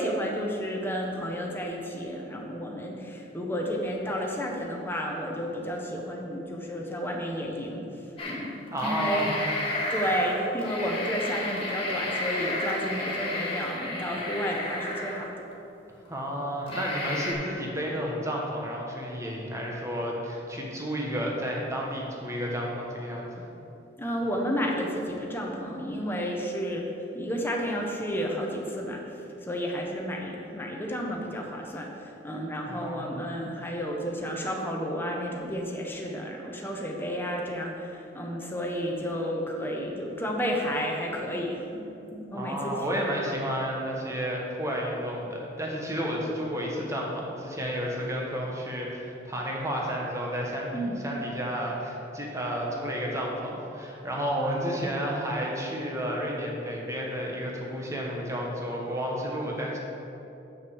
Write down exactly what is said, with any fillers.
计划就是跟朋友在一起，然后我们如果这边到了夏天的话，我就比较喜欢就是在外面野营。哦。对，因为我们这夏天比较短，所以抓紧每分每秒能到户外的话是最好的。哦，那你们是自己背那种帐篷，然后出去野营，还是说去租一个在当地租一个帐篷这个样子？嗯、呃，我们买的自己的帐篷，因为是一个夏天要去好几次嘛，所以还是买买一个帐篷比较划算。嗯，然后我们还有就像烧烤炉啊那种便携式的，然后烧水杯啊这样，嗯，所以就可以就装备还还可以。我每次、哦、我也蛮喜欢那些户外运动的，但是其实我只住过一次帐篷，之前有一次跟朋友去爬那个华山的时候，在山山底下呃租了一个帐篷。然后我们之前还去了瑞典北边的一个徒步线路，叫做国王之路，但是